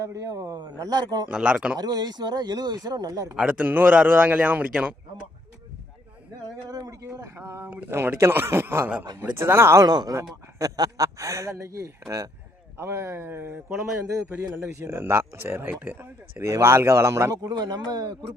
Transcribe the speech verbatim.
நல்லா இருக்கணும் நல்லா இருக்கணும் அறுபது வயசு வரை எழுபது வயசு வரை நல்லா இருக்கும். அடுத்து இன்னொரு அறுபதாம் கல்யாணம் முடிக்கணும். ஆமாம் முடிக்கணும் முடிச்சு தானே ஆகணும். அதெல்லாம் இன்னைக்கு அவன் குணமே வந்து பெரிய நல்ல விஷயம் தான். சரி ரைட்டு சரி வாழ்க வளமுடன். நம்ம குடும்பம் நம்ம